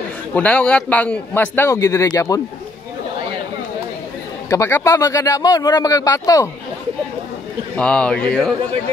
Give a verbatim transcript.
Kung nangat bang mas dang o gidire gyapon. Kapag kapa magkadamon, mura magagbato. Oh, iyo.